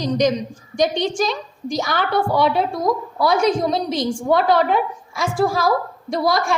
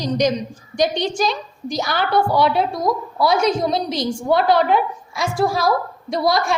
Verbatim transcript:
kingdom. They are teaching the art of order to all the human beings. What order? As to how the work has